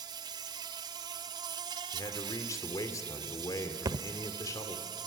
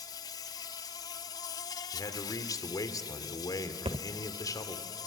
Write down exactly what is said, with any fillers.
He had to reach the waist line away from any of the shovel.